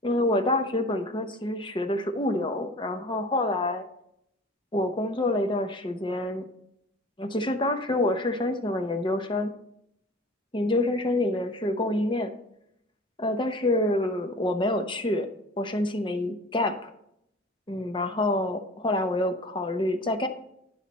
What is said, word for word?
嗯，我大学本科其实学的是物流，然后后来我工作了一段时间。嗯其实当时我是申请了研究生，研究生申请的是供应链，呃，但是我没有去，我申请了一 gap。嗯，然后后来我又考虑再 gap。